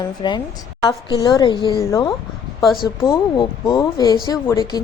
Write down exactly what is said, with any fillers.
friends half kilo రొయ్యల్లో పసుపు ఉప్పు వేసి ఉడికి